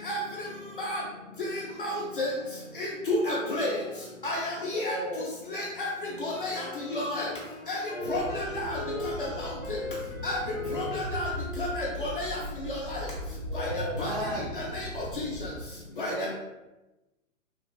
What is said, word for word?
every man demounted into a place. I am here to slay every Goliath in your life. Any problem that has become a mountain, every problem that has become a Goliath in your life, by the power in the name of Jesus, by the